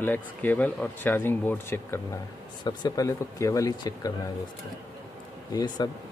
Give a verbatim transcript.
Flex cable और charging board check करना है। सबसे पहले तो केबल ही चेक करना है दोस्तों। ये सब